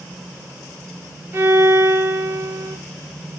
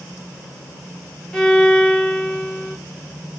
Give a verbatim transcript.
(no speech)